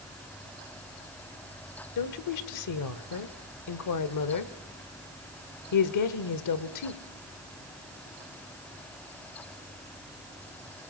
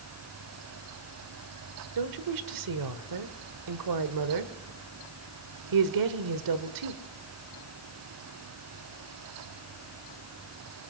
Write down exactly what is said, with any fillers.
"Don't you wish to see Arthur?" inquired Mother. "He is getting his double tea."